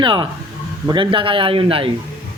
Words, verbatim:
No, maganda kaya yun, Nay.